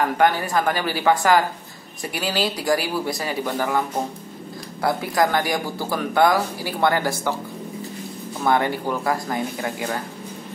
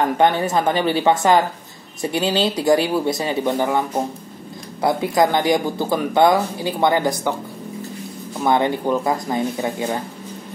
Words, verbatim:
Santan, ini santannya beli di pasar. Segini nih, tiga ribu biasanya di Bandar Lampung. Tapi karena dia butuh kental, ini kemarin ada stok. Kemarin di kulkas, nah ini kira-kira